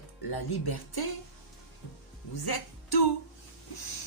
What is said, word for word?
la liberté, vous êtes tout.